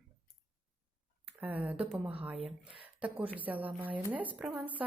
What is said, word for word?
допомагає. Також взяла майонез провансаль.